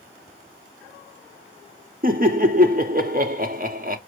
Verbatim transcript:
(no speech)